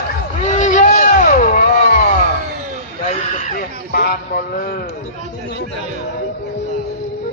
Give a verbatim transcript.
ใจจะเรียกบานหมดเลย